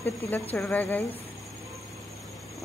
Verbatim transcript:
पे तिलक चढ़ रहा है गाइस।